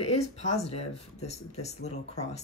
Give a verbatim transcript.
It is positive, this, this little cross.